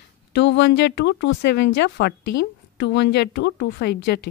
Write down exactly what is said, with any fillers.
To one जा to, to seven जा fourteen, to one जा टू, टू फाइव जा टेन।